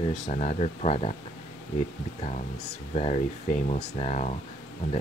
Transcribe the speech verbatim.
There's another product. It becomes very famous now on the